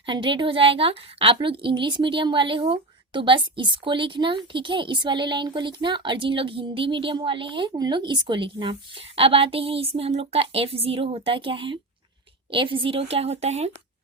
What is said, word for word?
Hundred हो जाएगा। आप लोग इंग्लिश मीडियम वाले हो तो बस इसको लिखना, ठीक है, इस वाले लाइन को लिखना, और जिन लोग हिंदी मीडियम वाले हैं उन लोग इसको लिखना। अब आते हैं इसमें हम लोग का एफ जीरो होता क्या है। एफ जीरो क्या होता है,